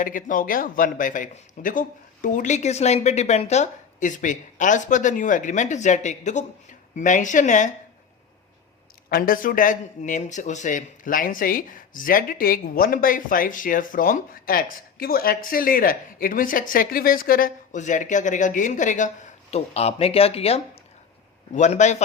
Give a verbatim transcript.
कितना हो गया वन बाई फाइव। देखो टोटली किस लाइन पे डिपेंड था, इस पे, as per the new agreement Z take. देखो मेंशन है अंडरस्टूड एज नेम से, उसे लाइन से ही, Z take one by five share from x, कि वो एक्स से ले रहा है, इट मीन्स एक्स सेक्रीफाइस कर रहा है, और जेड क्या करेगा, गेन करेगा। तो आपने क्या किया, वन बाई